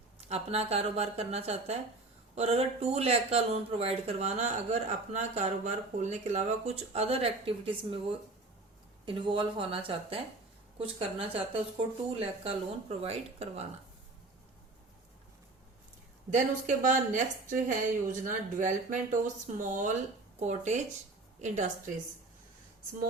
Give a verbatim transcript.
अपना कारोबार करना चाहता है और अगर टू लाख का लोन प्रोवाइड करवाना, अगर अपना कारोबार खोलने के अलावा कुछ अदर एक्टिविटीज में वो इन्वॉल्व होना चाहता है, कुछ करना चाहता है, उसको टू लाख का लोन प्रोवाइड करवाना। देन उसके बाद नेक्स्ट है योजना development of small cottage industries. Small